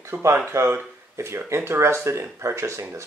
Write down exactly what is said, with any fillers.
Coupon code if you're interested in purchasing this